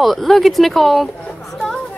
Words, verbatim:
Oh, look, it's Nicole.